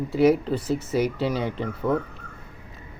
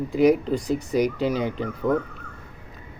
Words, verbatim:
three eight two six eighteen eighteen four